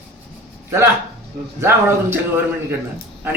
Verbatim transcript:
चला जा म्हणा तुमच्या गव्हर्नमेंटकडनं आणि